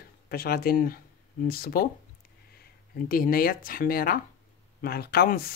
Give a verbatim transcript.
باش غادي نصبو. عندي هنايا التحميره مع القونص